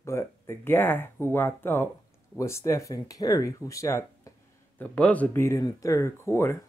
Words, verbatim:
But the guy who I thought was Stephen Curry, who shot the buzzer beater in the third quarter,